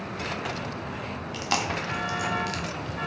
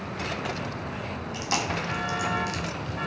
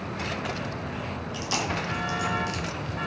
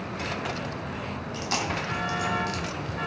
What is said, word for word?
(no speech)